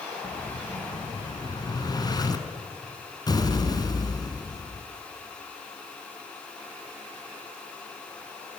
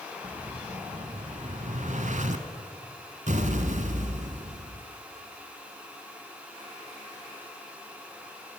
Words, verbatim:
(no speech)